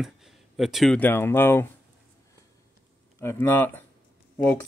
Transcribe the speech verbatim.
the two down low. I've not woke